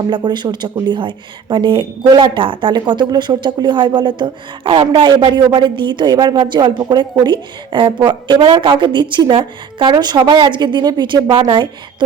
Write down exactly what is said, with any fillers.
গামলা করে সরচাকুলি হয়, মানে গোলাটা, তাহলে কতগুলো সরচাকুলি হয় বলো তো। আর আমরা এবারই ওবারে দিই, তো এবার ভাবছি অল্প করে করি, এবার আর কাউকে দিচ্ছি না, কারণ সবাই আজকের দিনে পিঠে বানায়। তো